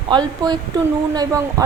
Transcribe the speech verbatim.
অল্প একটু নুন এবং